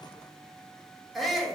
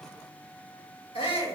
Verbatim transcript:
(no speech)